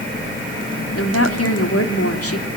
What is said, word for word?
No, without hearing a word more, she